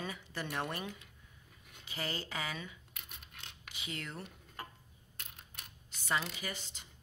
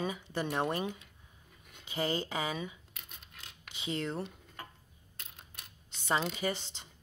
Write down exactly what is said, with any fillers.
The Knowing, K N Q, Sunkissed,